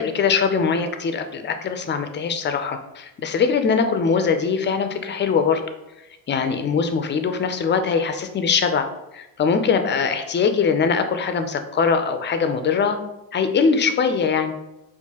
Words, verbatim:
قبل كده اشربي مَيّة كتير قبل الأكل بس ما عملتهاش صراحة، بس فكرة إن أنا آكل موزة دي فعلًا فكرة حلوة برضه، يعني الموز مفيد وفي نفس الوقت هيحسسني بالشبع، فممكن أبقى احتياجي لإن أنا آكل حاجة مسكّرة أو حاجة مُضرة هيقل شوية يعني.